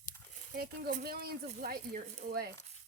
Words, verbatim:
And it can go millions of light years away.